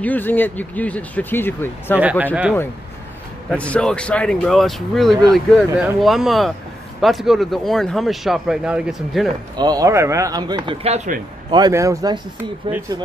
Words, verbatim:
Using it, you can use it strategically. It sounds yeah, like what I you're know. doing. That's so exciting, bro. That's really, really good, man. Well, I'm uh, about to go to the Oren Hummus shop right now to get some dinner. Oh, all right, man. I'm going to Catherine. All right, man. It was nice to see you, Prince. Me too, man.